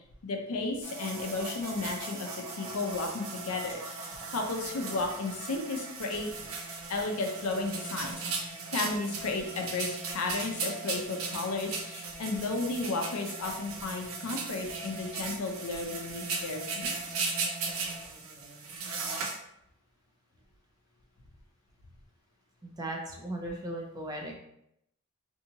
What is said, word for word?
The pace and emotional matching of the people walking together. Couples who walk in sync create elegant flowing designs. Families create diverse patterns of playful colors, and lonely walkers often find comfort in the gentle glow beneath their feet. That's wonderfully poetic.